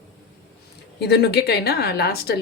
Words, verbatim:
ಇದು ನುಗ್ಗೆಕಾಯಿನ ಲಾಸ್ಟಲ್ಲಿ